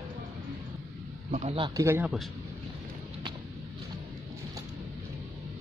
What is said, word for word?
Makan lagi kayaknya bos.